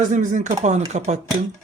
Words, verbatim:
Haznemizin kapağını kapattım.